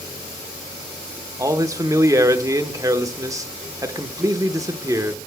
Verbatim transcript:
All his familiarity and carelessness had completely disappeared.